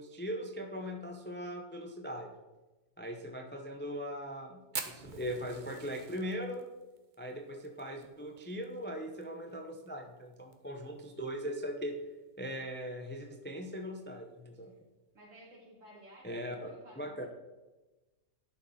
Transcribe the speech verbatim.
tiros, que é para aumentar a sua velocidade. Aí você vai fazendo a... faz o quarterback primeiro, aí depois você faz do tiro, aí você vai aumentar a velocidade. Então, conjunto os dois, aí você vai ter é, resistência e velocidade. Mas aí tem que variar? É, bacana.